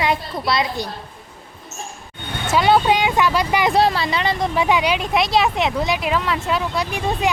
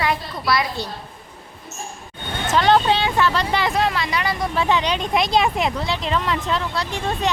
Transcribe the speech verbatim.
આખું પાર્કિંગ. ચલો ફ્રેન્ડ્સ, આ બધા જો માં નણંદુન બધા રેડી થઈ ગયા છે. ધૂળેટી રમવાનું શરૂ કરી દીધું છે.